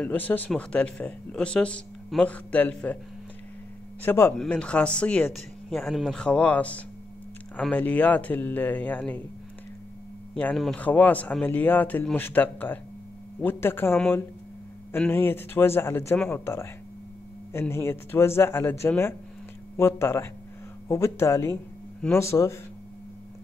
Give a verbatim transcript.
الأسس مختلفة، الأسس مختلفة شباب. من خاصية يعني من خواص عمليات يعني يعني من خواص عمليات المشتقة والتكامل إنه هي تتوزع على الجمع والطرح، إن هي تتوزع على الجمع والطرح، وبالتالي نصف